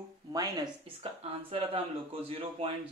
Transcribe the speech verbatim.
minus इसका answer आता हम लोग को जीरो पॉइंट